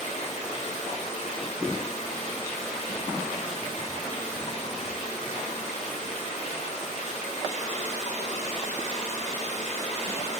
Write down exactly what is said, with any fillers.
(no speech)